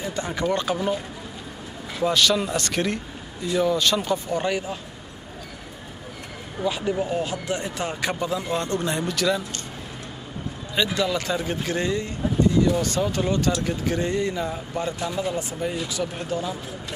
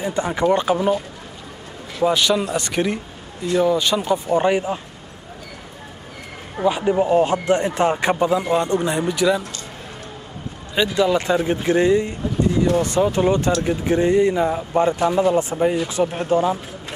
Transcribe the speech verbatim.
inta aan ka warqabno waa shan askari iyo shan qof oo rayd ah wax dhiba oo hadda inta ka badan oo aan ognahay ma jiraan cidda la target gareeyay iyo sababta loo target gareeyayna baaritaanada la sameeyay ku soo bixi doonaan